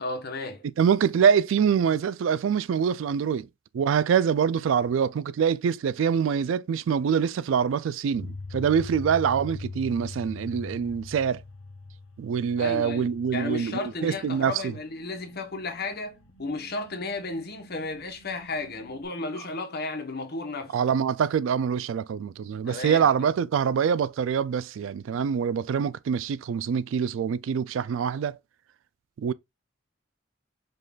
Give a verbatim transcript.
اه تمام. انت ممكن تلاقي فيه مميزات في الايفون مش موجوده في الاندرويد، وهكذا برضو في العربيات ممكن تلاقي تسلا فيها مميزات مش موجوده لسه في العربيات الصيني. فده بيفرق بقى لعوامل كتير، مثلا ال- السعر وال ايوه وال ايوه، وال يعني مش وال- شرط ان هي والسيستم كهرباء نفسه. يبقى لازم فيها كل حاجه، ومش شرط ان هي بنزين فما يبقاش فيها حاجه. الموضوع ملوش علاقه يعني بالموتور نفسه. على ما اعتقد اه ملوش علاقه بالموتور، بس هي تمام. العربيات الكهربائيه بطاريات بس يعني، تمام. والبطاريه ممكن تمشيك خمسمية كيلو سبعمية كيلو بشحنه واحده.